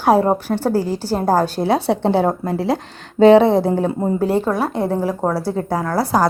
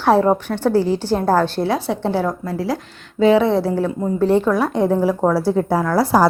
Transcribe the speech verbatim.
Higher options delete ചെയ്യേണ്ട ആവശ്യമില്ല. Second അലോട്ട്മെൻറ്റിൽ വേറെ ഏതെങ്കിലും മുൻപിലേക്കുള്ള ഏതെങ്കിലും കോളേജ് കിട്ടാനുള്ള സാധ്യത